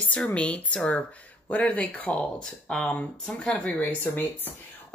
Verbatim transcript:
eraser mates, or what are they called? Um, some kind of eraser mates